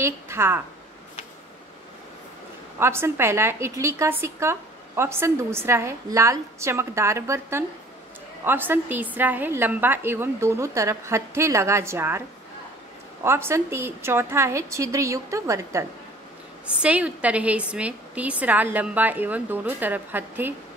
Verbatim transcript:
एक था। ऑप्शन पहला है इटली का सिक्का, ऑप्शन दूसरा है लाल चमकदार बर्तन, ऑप्शन तीसरा है लंबा एवं दोनों तरफ हत्थे लगा जार, ऑप्शन चौथा है छिद्र युक्त बर्तन। सही उत्तर है इसमें तीसरा लंबा एवं दोनों तरफ हत्थे